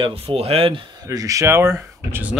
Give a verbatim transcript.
You have a full head. There's your shower, which is nice.